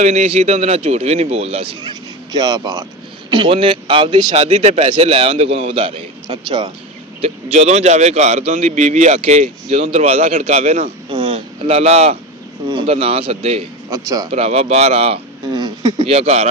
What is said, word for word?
ਵੀ ਨਹੀਂ ਸੀ ਤੇ ਉਹਦੇ ਨਾਲ ਝੂਠ ਵੀ ਨਹੀਂ ਬੋਲਦਾ ਸੀ। ਕੀ ਬਾਤ। ਉਹਨੇ ਆਪਦੀ ਸ਼ਾਦੀ ਤੇ ਪੈਸੇ ਲੈ ਉਹਦੇ ਕੋਲੋਂ ਉਧਾਰੇ। ਅੱਛਾ। ਤੇ ਜਦੋਂ ਜਾਵੇ ਘਰ ਤੋਂ ਉਹਦੀ ਬੀਵੀ ਆਖੇ, ਜਦੋਂ ਦਰਵਾਜ਼ਾ ਖੜਕਾਵੇ ਨਾ, ਲਾਲਾ ਉਹਦਾ ਨਾਂ ਸੱਦੇ, ਅੱਛਾ ਭਰਾਵਾ ਬਾਹਰ ਆ ਜਾਂ ਘਰ